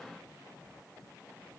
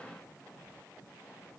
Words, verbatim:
(no speech)